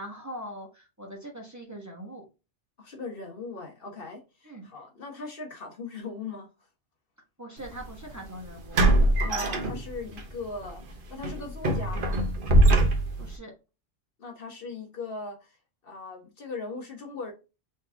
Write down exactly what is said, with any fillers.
然后我的这个是一个人物。哦，是个人物哎 ，OK， 嗯，好，那他是卡通人物吗？不是，他不是卡通人物。哦，他是一个，那他是个作家吗？不是。那他是一个，啊、呃，这个人物是中国